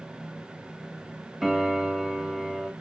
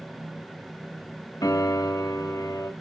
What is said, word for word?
(no speech)